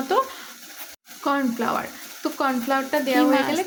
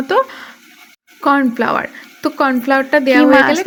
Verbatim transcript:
মতো কর্নফ্লাওয়ার। তো কর্নফ্লাওয়ারটা দেওয়া হয়ে গেলে